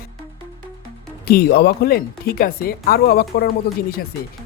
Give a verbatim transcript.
কি অবাক হলেন? ঠিক আছে, আরও অবাক করার মতো জিনিস আছে।